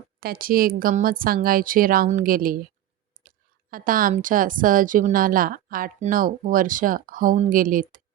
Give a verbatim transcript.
त्याची एक गंमत सांगायची राहून गेली. आता आमच्या सहजीवनाला आठ नऊ वर्ष होऊन गेलीत.